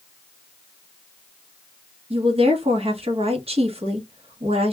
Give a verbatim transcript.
You will therefore have to write chiefly what I